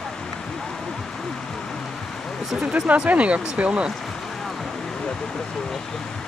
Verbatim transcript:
Es tas neesmu vienīgā, kas filmē.